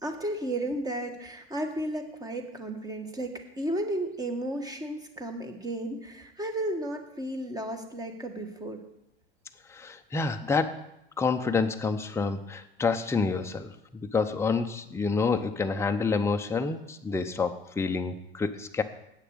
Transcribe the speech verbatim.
After hearing that, I feel a quiet confidence, like even in emotions come again, I will not feel lost like a before. Yeah, that confidence comes from trust in yourself, because once you know you can handle emotions, they stop feeling cri- scary.